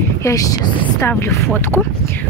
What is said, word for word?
Я сейчас ставлю фотку